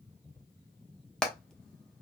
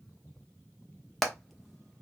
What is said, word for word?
(no speech)